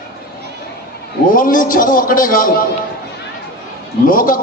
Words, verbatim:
only చదువు ఒక్కటే కాదు, లోక